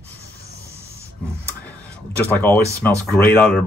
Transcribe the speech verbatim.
Just like always, smells great out of